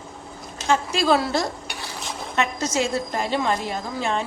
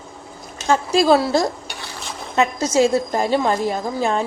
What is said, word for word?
കത്തി കൊണ്ട് കട്ട് ചെയ്തിട്ടാലും മതിയാകും. ഞാൻ